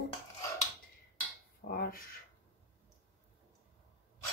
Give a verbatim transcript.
фарш.